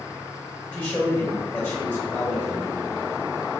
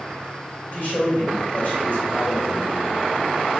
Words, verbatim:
She showed me that she was proud of me.